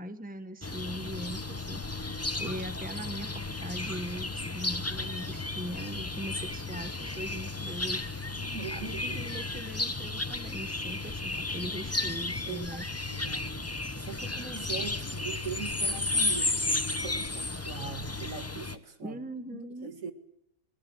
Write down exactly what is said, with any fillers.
mais, né, nesse ambiente, assim. E até na minha faculdade eu tive muitos amigos que eram homossexuais, pessoas muito boas. Eu acredito que no meu primeiro emprego também, sempre assim, com aquele respeito, né. Só que eu comecei a descobrir filmes que eu não sabia, como sexual, atividade bissexual. Uhum.